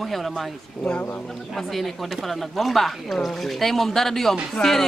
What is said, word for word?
mu xew la maa ngi ci parce que ne ko defaral nag ba mu baax tey moom dara du yomb